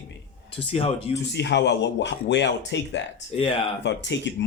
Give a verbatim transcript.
to see how you to see how I where I'll take that. Yeah, if I'll take it.